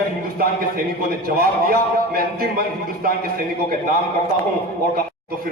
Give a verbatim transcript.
हिंदुस्तान के सैनिकों ने जवाब दिया। मैं अंतिम मन हिंदुस्तान के सैनिकों के नाम करता हूं और